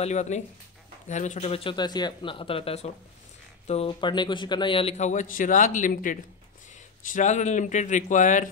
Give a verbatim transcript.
वाली बात नहीं, घर में छोटे बच्चे हो तो ऐसे ही अपना आता रहता है शॉर्ट। तो पढ़ने की कोशिश करना। यहाँ लिखा हुआ है चिराग लिमिटेड, चिराग लिमिटेड रिक्वायर